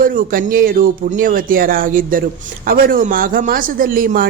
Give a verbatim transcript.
ಅವರು ಕನ್ಯೆಯರು ಪುಣ್ಯವತಿಯರಾಗಿದ್ದರು. ಅವರು ಮಾಘ ಮಾಸದಲ್ಲಿ ಮಾಡಿ